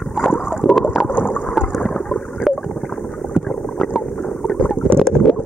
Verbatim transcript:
(no speech)